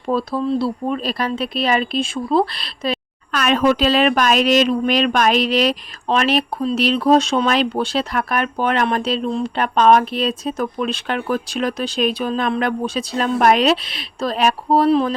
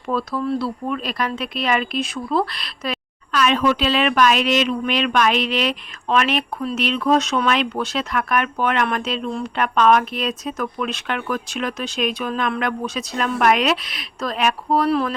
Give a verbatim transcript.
প্রথম দুপুর এখান থেকেই আর কি শুরু। তো আর হোটেলের বাইরে রুমের বাইরে অনেকক্ষণ দীর্ঘ সময় বসে থাকার পর আমাদের রুমটা পাওয়া গিয়েছে। তো পরিষ্কার করছিল, তো সেই জন্য আমরা বসেছিলাম বাইরে। তো এখন মনে